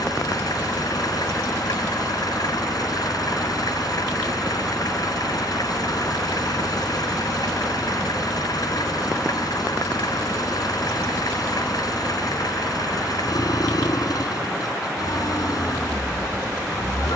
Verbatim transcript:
(no speech)